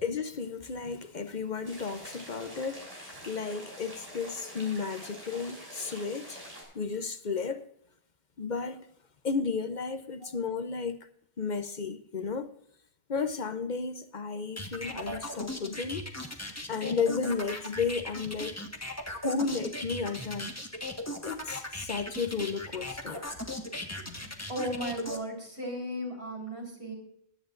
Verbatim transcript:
It just feels like everyone talks about it like it's this magical switch you just flip, but in real life it's more like messy, you know. Now some days I feel unstoppable, and then the next day I'm like, who let me attempt? It's such a roller coaster. Oh my god, same, Amna, same.